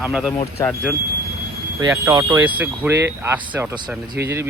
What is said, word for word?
আমরা তো মোট চারজন। ওই একটা অটো এসে ঘুরে আসছে অটো স্ট্যান্ডে, ঝিরিঝিরি